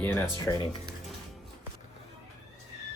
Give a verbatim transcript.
E N S training.